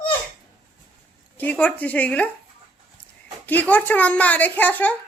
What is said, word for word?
কি করছিস সেইগুলো? কি করছো মাম্মা? রেখে আসো।